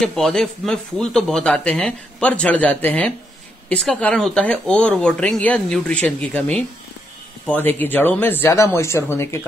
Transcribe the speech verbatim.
के पौधे में फूल तो बहुत आते हैं पर झड़ जाते हैं। इसका कारण होता है ओवर वाटरिंग या न्यूट्रिशन की कमी। पौधे की जड़ों में ज्यादा मॉइस्चर होने के